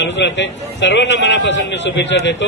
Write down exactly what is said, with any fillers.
राहते. सर्वांना मनापासून मी शुभेच्छा देतो.